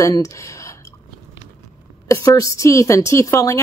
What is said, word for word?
and first teeth and teeth falling out.